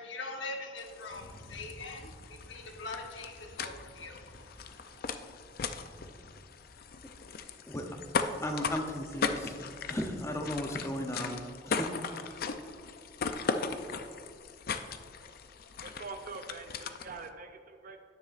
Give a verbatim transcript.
You don't live in this room, Satan. We plead the blood of Jesus over you. Well, I'm, I'm confused. I don't know what's going on.